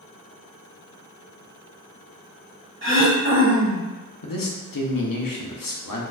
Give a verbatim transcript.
This diminution of splendor